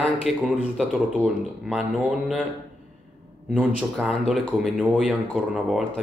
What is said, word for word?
anche con un risultato rotondo, ma non, non giocandole come noi ancora una volta